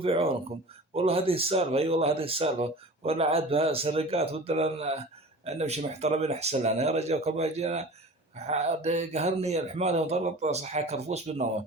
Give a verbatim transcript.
في عونكم، والله هذه السالفة، اي والله هذه السالفة، ولا عاد سرقات ودنا نمشي محترمين أحسن لنا. يا رجال كما جينا قهرني الحمالة وضربت صحة كرفوس بالنوم.